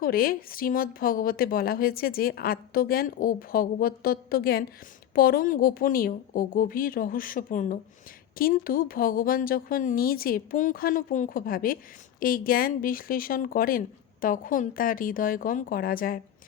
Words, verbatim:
করে শ্রীমদ্ভগবতে বলা হয়েছে যে আত্মজ্ঞান ও ভগবত তত্ত্বজ্ঞান পরম গোপনীয় ও গভীর রহস্যপূর্ণ, কিন্তু ভগবান যখন নিজে পুঙ্খানুপুঙ্খভাবে এই জ্ঞান বিশ্লেষণ করেন তখন তা হৃদয়গম করা যায়।